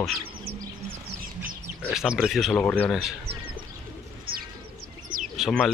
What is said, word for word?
Están preciosos los gorriones. Son más